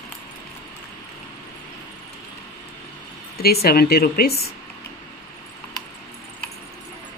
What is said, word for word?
three seventy rupees.